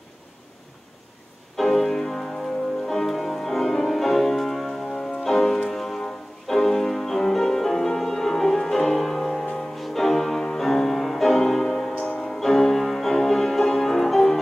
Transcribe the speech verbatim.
(no speech)